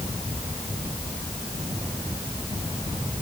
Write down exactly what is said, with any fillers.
(no speech)